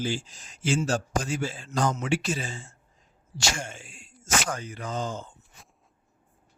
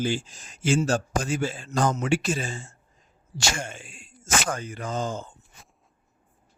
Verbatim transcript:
இந்த பதிவை நான் முடிக்கிறேன். ஜெய் சாய்ராம்.